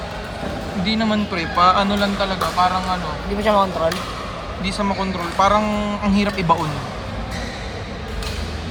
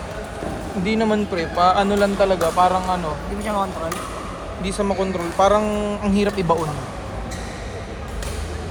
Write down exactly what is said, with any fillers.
Hindi naman pre, pa ano lang talaga, parang ano. Hindi mo siya makontrol? Hindi sa makontrol, parang ang hirap ibaon.